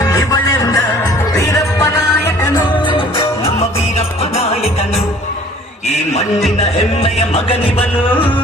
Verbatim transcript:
ವೀರಪ್ಪ ನಾಯಕನು, ನಮ್ಮ ವೀರಪ್ಪ ನಾಯಕನು, ಈ ಮಣ್ಣಿನ ಹೆಮ್ಮೆಯ ಮಗನಿವನು.